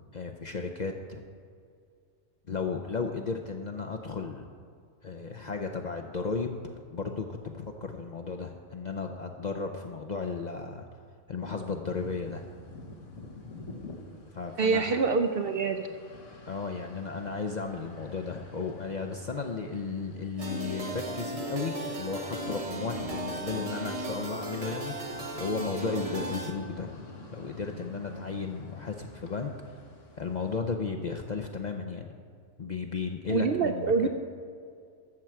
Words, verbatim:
في شركات. لو لو قدرت ان انا ادخل حاجة تبع الضرايب برضو كنت بفكر في الموضوع ده، ان انا اتدرب في موضوع المحاسبة الضريبية ده. هي حلوة قوي كمجال. اه يعني انا انا عايز اعمل الموضوع ده يعني، بس انا اللي اللي مركز فيه قوي اللي هو حاطه رقم واحد بالنسبه لي ان انا ان شاء الله اعمله يعني، هو موضوع البنوك ده. لو قدرت ان انا اتعين محاسب في بنك، الموضوع ده بيختلف تماما يعني، بينقلك من مكان